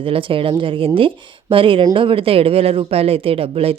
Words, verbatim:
విడుదల చేయడం జరిగింది. మరి రెండో విడత ఏడు వేల రూపాయలు అయితే డబ్బులు అయితే